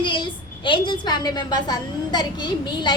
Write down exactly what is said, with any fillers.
angels angels family members అందరికీ మీ life